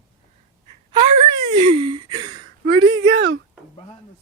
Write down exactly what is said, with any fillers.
Hurry! Where'd he go? He's behind this